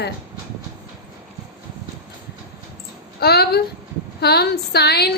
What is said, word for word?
अब हम साइन